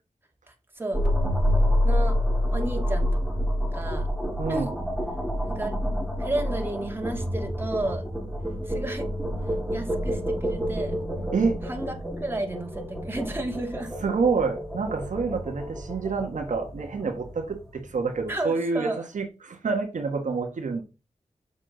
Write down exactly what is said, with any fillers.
そうのお兄ちゃんとか、うん、なんかフレンドリーに話してるとすごい安くしてくれて、え半額くらいで乗せてくれたりとか。すごい。なんかそういうのって大体信じらん、なんかね変なぼったくってきそうだけど、そういう優しいラッキーなことも起きる